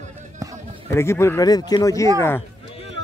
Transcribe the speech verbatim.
El equipo de Claret que no llega.